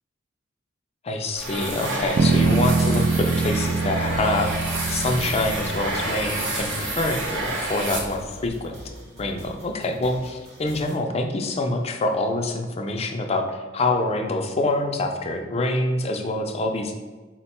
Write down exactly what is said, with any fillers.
I see, okay, so you want to look for the places that have sunshine as well as rain and preparing for that more frequent rainbow. Okay, well, in general, thank you so much for all this information about how a rainbow forms after it rains, as well as all these